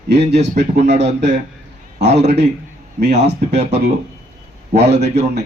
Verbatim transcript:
ఏం చేసి పెట్టుకున్నాడు అంటే ఆల్రెడీ మీ ఆస్తి పేపర్లు వాళ్ళ దగ్గర ఉన్నాయి.